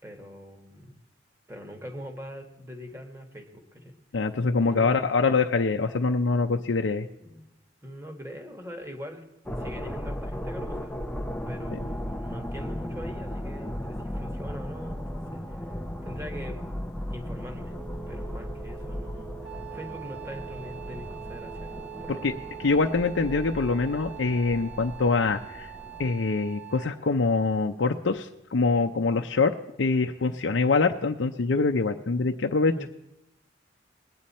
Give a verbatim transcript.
pero, pero nunca como para dedicarme a Facebook, ¿cachai? Ya, entonces como que ahora, ahora lo dejaría, o sea, no, no, no lo consideré. No creo, o sea, igual sigue teniendo harta gente que lo usa, pero no entiendo mucho ahí, así que no sé si funciona o no, entonces tendría que informarme, pero más que eso, no. Facebook no está dentro de, de mis consideraciones. Porque es que yo igual tengo entendido que por lo menos eh, en cuanto a eh, cosas como cortos, como, como los shorts, eh, funciona igual harto, entonces yo creo que igual tendré que aprovechar.